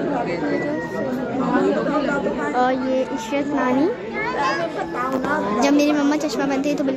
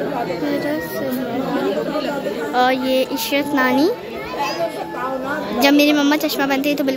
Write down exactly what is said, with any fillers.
और ये इशरत नानी, जब मेरी मम्मा चश्मा पहनती है तो